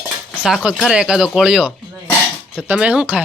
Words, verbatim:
શાખો ખરે એકાદો કોળિયો તો તમે શું ખાય?